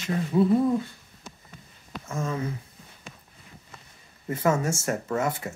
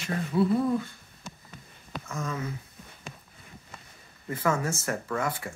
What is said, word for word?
Woohoo! Um, we found this at Borovka.